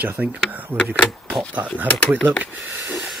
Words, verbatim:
I think, where you can pop that and have a quick look.